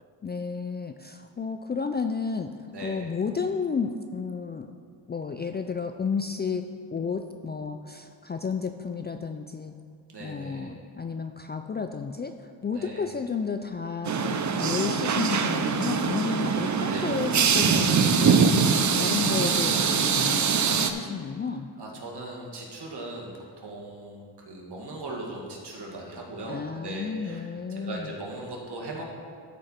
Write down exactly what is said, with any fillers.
네. 어 그러면은 뭐 네. 모든 음 뭐 예를 들어 음식, 옷, 뭐 가전제품이라든지 뭐 네네. 아니면 가구라든지 모든 네. 것을 좀 더 다 잘 쓰시는 편이에요? 아니면 어떤 것들은 좀 다른 거에도 신경을 쓰시나요? 아 저는 지출은 보통 그 먹는 걸로 좀 지출을 많이 하고요. 아 근데 제가 인제 네. 먹는 것도 해